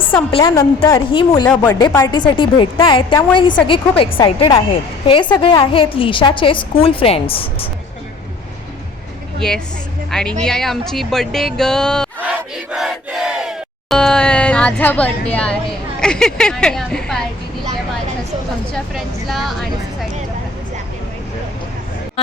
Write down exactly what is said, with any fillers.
संपल्यानंतर ही मुलं बर्थडे पार्टीसाठी भेटतायत, त्यामुळे ही सगळी खूप एक्साइटेड आहेत. हे सगळे आहेत लिशाचे स्कूल फ्रेंड्स. येस, आणि ही आहे आमची बर्थडे गर्ल. माझा बर्थडे आहे आणि आम्ही पार्टी दिली आहे माझ्या फ्रेंड्सला आणि सोसायटीच्या फ्रेंड्सला.